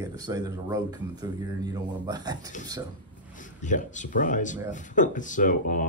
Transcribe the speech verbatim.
You had to say there's a road coming through here and you don't want to buy it, so. Yeah, surprise. Yeah. So, uh,